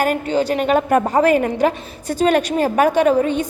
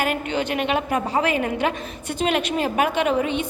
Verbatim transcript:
guarantee ಯೋಜನೆಗಳ ಪ್ರಭಾವ ಏನಂದ್ರೆ ಸಚಿವ ಲಕ್ಷ್ಮೀ ಹೆಬ್ಬಾಳ್ಕರ್ ಅವರು ಈ